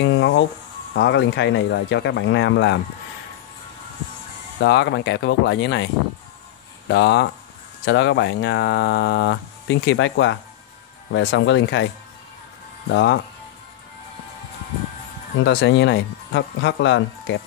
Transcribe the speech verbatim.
ngón út. Đó, cái liên khay này là cho các bạn nam làm. Đó, các bạn kẹp cái bút lại như thế này. Đó, sau đó các bạn uh, tiến khi bách qua về xong cái liên khay. Đó, chúng ta sẽ như thế này, hất hất lên kẹp